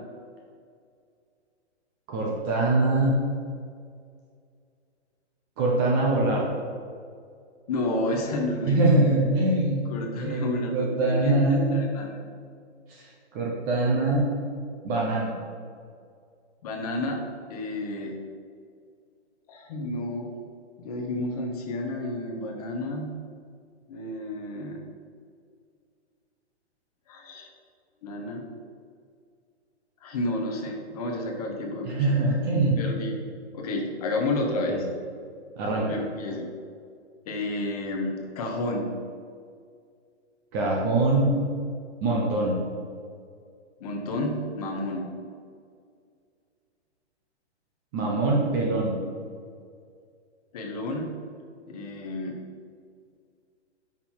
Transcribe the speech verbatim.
Cortana, Cortana volar. No, esa no es. Cortana Eh, volar no tiene que Cortana, empezar con Cortana, banana. banana. Eh, ay, no. Ya dijimos anciana, eh, banana. Eh, banana. Ay, no, no sé. No, ya se acabó el tiempo de por sí. Perdí. Ok, hagámoslo otra vez. Eso, arranca. Empiezo. Eh, cajón, Cajón, montón. montón, mamón, Mamón, pelón. pelón, eh,